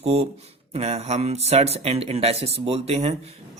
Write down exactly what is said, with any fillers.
को हम search and indices बोलते हैं।